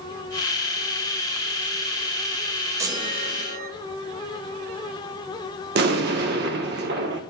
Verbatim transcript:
(no speech)